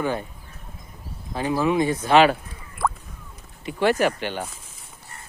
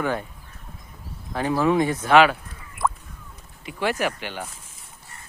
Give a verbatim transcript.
आहे आणि म्हणून हे झाड टिकवायचं आपल्याला.